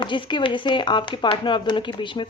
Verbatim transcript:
जिसकी वजह से आपके पार्टनर आप दोनों के बीच में